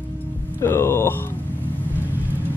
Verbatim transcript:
Oh.